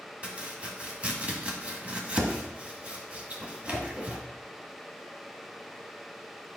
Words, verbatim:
(no speech)